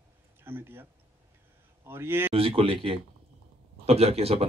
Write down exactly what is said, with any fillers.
हमें दिया, और ये म्यूजिक को लेके तब जाके ऐसा बना।